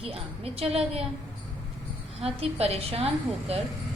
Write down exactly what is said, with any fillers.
की आंख में चला गया। हाथी परेशान होकर